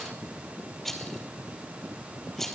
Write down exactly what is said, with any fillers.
(no speech)